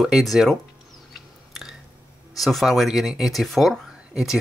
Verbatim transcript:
eighty. So far we're getting eighty-four, eighty-five.